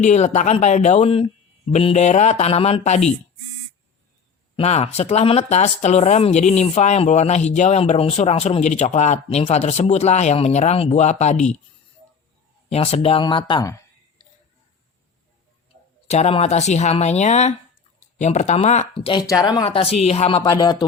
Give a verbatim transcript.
diletakkan pada daun bendera tanaman padi. Nah, setelah menetas, telurnya menjadi nimfa yang berwarna hijau yang berangsur-angsur menjadi coklat. Nimfa tersebutlah yang menyerang buah padi yang sedang matang. Cara mengatasi hamanya, yang pertama, eh cara mengatasi hama pada tumbuhan